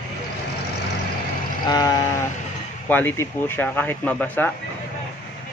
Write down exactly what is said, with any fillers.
uh, quality po siya kahit mabasa.